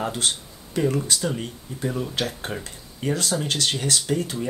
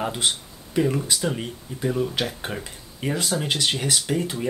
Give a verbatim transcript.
pelo Stan Lee e pelo Jack Kirby. E é justamente este respeito e